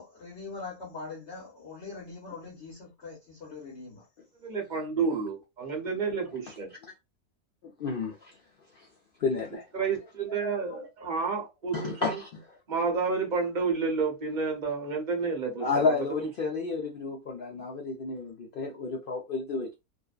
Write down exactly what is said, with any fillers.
Redeemer ആക്കാൻ പാടില്ല. Only redeemer, only Jesus Christ is only redeemer അല്ലേ പണ്ടും ഉള്ളൂ. അങ്ങനെ തന്നെയല്ലേ പുരുഷൻ. പിന്നെ ക്രൈസ്റ്റിന്റെ ആ പൊസിഷൻ മാതാവിന് പണ്ടും ഇല്ലല്ലോ. പിന്നെ എന്താ അങ്ങനെ തന്നെയല്ലേ? അതായത് ഒരു ചെറിയൊരു ഗ്രൂപ്പ് ഉണ്ടായിരുന്നു. അവർ ഇതിനു വേണ്ടിയിട്ട് ഒരു ഇത്